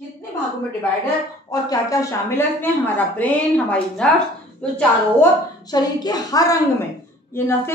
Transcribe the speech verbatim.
कितने भागों में डिवाइड है और क्या क्या शामिल है इसमें। हमारा ब्रेन, हमारी नर्व्स जो चारों ओर शरीर के हर अंग में ये नसें